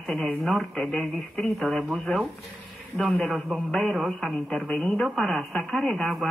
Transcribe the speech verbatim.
en el norte del distrito de Buzhou, donde los bomberos han intervenido para sacar el agua